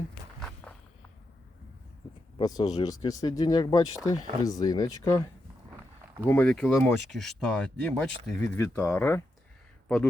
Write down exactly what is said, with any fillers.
Пасажирське сидіння, як бачите, резиночка. Гумові килимочки штатні, бачите, від Вітара.